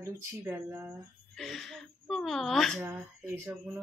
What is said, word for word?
লুচি বেলা ভাজা এইসবগুলো